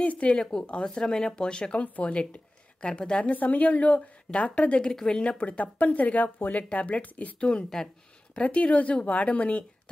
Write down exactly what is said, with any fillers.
స్త్రీలకు అవసరమైన పోషకం ఫోలెట్. గర్భధారణ సమయంలో డాక్టర్ దగ్గరికి వెళ్ళినప్పుడు తప్పనిసరిగా ఫోలెట్ టాబ్లెట్స్ ఇస్తూ ఉంటారు. ప్రతిరోజు వాడమని